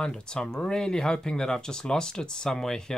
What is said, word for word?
It. So I'm really hoping that I've just lost it somewhere here.